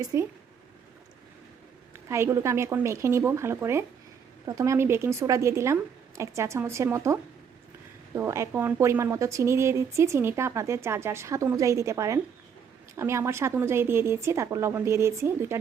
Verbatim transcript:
দিয়েছি। কাইগুলোকে আমি এখন মেখে নিব ভালো করে। প্রথমে আমি বেকিং সোডা দিয়ে দিলাম এক চা চামচের মতো। তো এখন পরিমাণ মতো চিনি দিয়ে দিচ্ছি। চিনিটা আপনাদের যার যার স্বাদ অনুযায়ী দিতে পারেন। আমি আমার স্বাদ অনুযায়ী দিয়ে দিয়েছি। তারপর লবণ দিয়ে দিয়েছি দুইটা